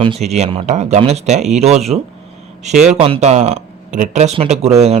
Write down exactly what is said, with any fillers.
FMCG అనమాట. గమనిస్తే ఈరోజు షేర్ కొంత రిట్రేస్మెంట్కి గురైన